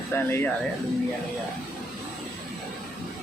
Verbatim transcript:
စတန်လေးရတယ်အလူမီနီယံလေးရတယ်